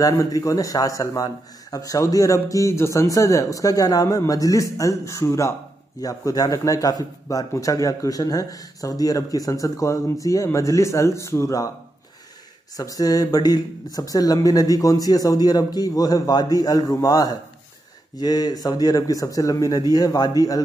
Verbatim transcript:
प्रधानमंत्री कौन है? शाह सलमान। अब सऊदी अरब की जो संसद है उसका क्या नाम है? मजलिस अल शूरा। ये आपको ध्यान रखना है, काफी बार पूछा गया क्वेश्चन है। सऊदी अरब की संसद कौन सी है? मजलिस अल शूरा। सबसे बड़ी सबसे लंबी नदी कौन सी है सऊदी अरब की? वो है वादी अल रुमाह है। ये सऊदी अरब की सबसे लंबी नदी है, वादी अल